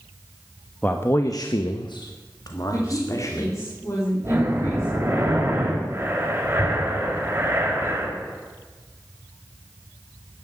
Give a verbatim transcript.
Our boyish feelings, mine especially, was an increase.